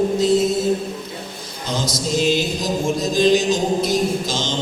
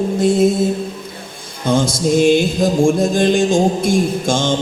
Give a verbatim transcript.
ആ സ്നേഹമുലകളെ നോക്കി കാ